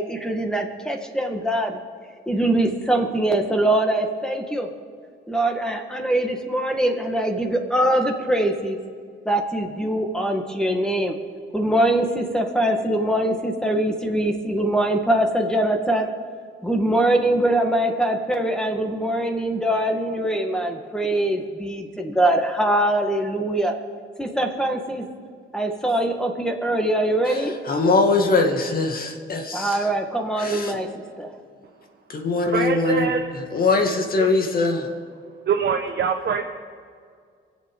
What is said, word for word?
If you did not catch them, God, it will be something else. So, Lord, I thank you. Lord, I honor you this morning, and I give you all the praises that is due unto your name. Good morning, Sister Francie. Good morning, Sister Reese Reese. Good morning, Pastor Jonathan. Good morning, Brother Michael Perry. And good morning, darling Raymond. Praise be to God. Hallelujah. Sister Francis, I saw you up here earlier. Are you ready? I'm always ready, sis. Yes. All right, come on in, my sister. Good morning, morning. Good morning, Sister Risa. Good morning, y'all pray.